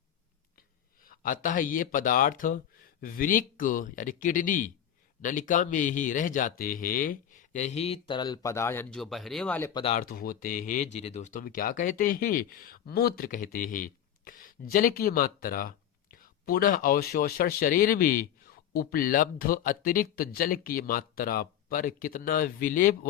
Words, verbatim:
अतः ये पदार्थ वृक्क यानी किडनी नलिका में ही रह जाते हैं। यही तरल पदार्थ यानी जो बहने वाले पदार्थ होते हैं जिन्हें दोस्तों में क्या कहते हैं, मूत्र कहते हैं। जल की मात्रा पुनः अवशोषण शरीर में उपलब्ध अतिरिक्त जल की मात्रा पर कितना विलेप